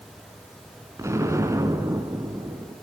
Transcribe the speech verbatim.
(no speech)